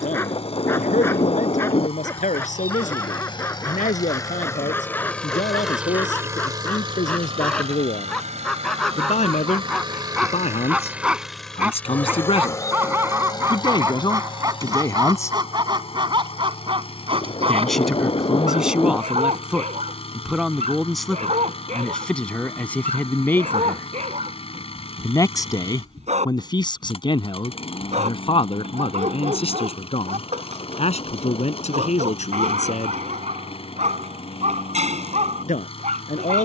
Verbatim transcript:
Ah, the herd who led together must perish so miserably. And as you have kind hearts, he got off his horse and put the three prisoners back into the water. Goodbye, Mother. Goodbye, Hans. Hans comes to Gretel. Good day, Gretel. Good day, Hans. Then she took her clumsy shoe off her left foot and put on the golden slipper, and it fitted her as if it had been made for her. The next day, when the feast was again held, and her father, mother, and sisters were gone, Ashputtel went to the hazel tree and said, "Done." And all